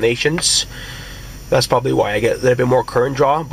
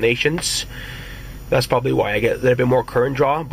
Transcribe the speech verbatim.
nations. That's probably why I get a little bit more current draw.